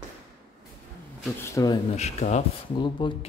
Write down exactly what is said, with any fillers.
Тут встроен шкаф глубокий.